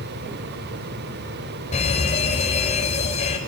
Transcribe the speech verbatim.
(no speech)